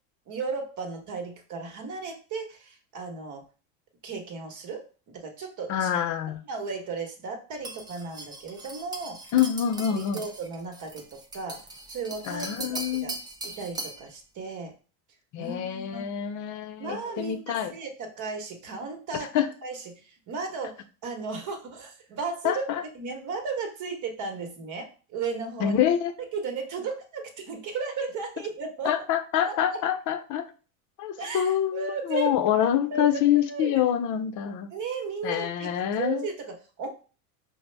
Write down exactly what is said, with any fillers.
ヨーロッパの大陸から離れて、あの、経験をする。だからちょっと違う、あまあ、ウェイトレスだったりとかなんだけれども、あ、うんうんうリんうん。ゾートの中でとか、そういう若い子たちがあいたりとかして、あ、へうん、え、まあ行ってみみんなたい。背高いし、カウンター高いし、窓、あの、バスルームにね、窓がついてたんですね、上の方に。だええ けどね、届かなくて開けられないの。そう、もうもうオランダ人仕様なんだ。ね、みんへなビクともしえ。てるとか、お